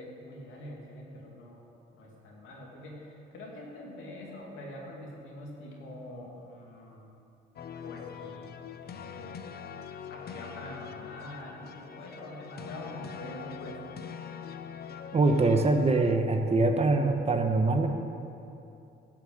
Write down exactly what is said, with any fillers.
Uy, dale, mira que no, no, no es tan malo, porque creo que intenté eso, pelear con mis primos tipo, mm, pues sí, eh, actividad paranormal, y bueno, demasiado complejo, pues. Uy, todas esas de actividad para- paranormal,